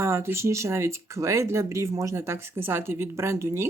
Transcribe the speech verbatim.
а, точніше навіть клей для брів, можна так сказати, від бренду нікс.